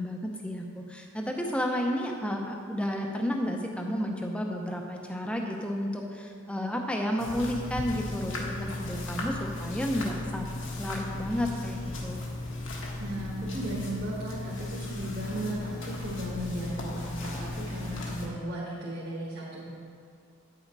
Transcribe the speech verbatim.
banget sih aku. Nah, tapi selama ini, eee, udah pernah nggak sih kamu mencoba beberapa cara gitu untuk, eee, apa ya, memulihkan gitu rutinitas tidur kamu supaya nggak sampai larut banget kayak gitu? Nah, aku sih udah nyoba Kak, tapi itu sedih banget, aku tuh mau menjalani tapi karena aku bawa gitu ya dari jatuh.